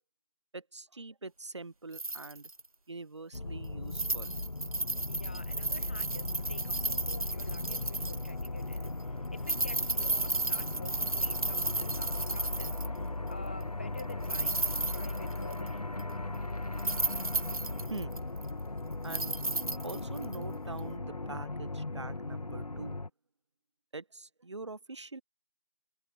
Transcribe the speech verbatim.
It's cheap, it's simple, and universally useful. Yeah, another hack is to take a photo of your luggage before checking it in. If it gets lost, that also speeds up the discovery process. Uh, better than trying to find it home. Hmm. And also note down the package tag number too. It's your official